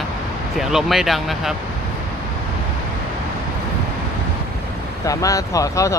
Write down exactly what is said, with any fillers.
เสียงลมไม่ดังนะครับสามารถถอดเข้า